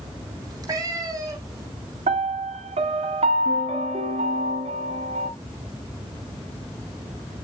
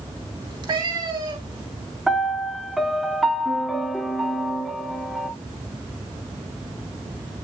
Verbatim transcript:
(no speech)